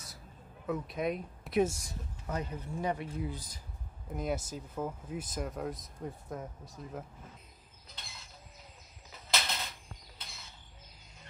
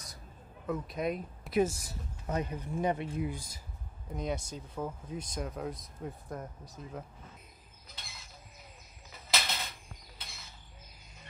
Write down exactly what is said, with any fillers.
okay, because I have never used an E S C before. I've used servos with the receiver.